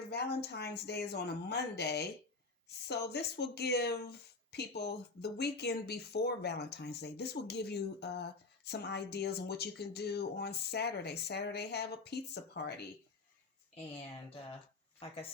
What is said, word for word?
Valentine's Day is on a Monday, so this will give people the weekend before Valentine's Day. This will give you uh, some ideas on what you can do on Saturday. Saturday, have a pizza party. And uh, like I said,